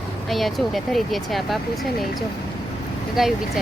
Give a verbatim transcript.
અહીંયા જો ધરી દે છે આ બાપુ છે ને એ જો ગાયું બિચારી